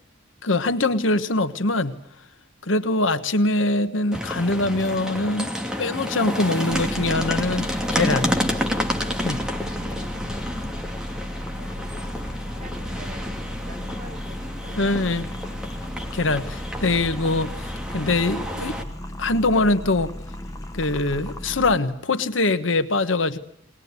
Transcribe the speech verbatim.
그 한정 지을 수는 없지만 그래도 아침에는 가능하면은 빼놓지 않고 먹는 것 중에 하나는 계란. 네, 계란. 그리고 근데 한동안은 또 그 술안 포치드 에그에 빠져가지고